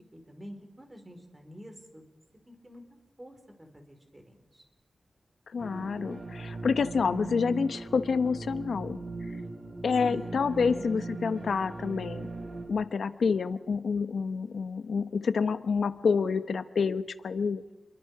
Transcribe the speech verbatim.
identifiquei também que quando a gente está nisso, você tem que ter muita força para fazer diferente. Claro. Porque assim, ó, você já identificou que é emocional. Eh, Sim. talvez se você tentar também uma terapia, um um um um um um você tem uma um apoio terapêutico aí,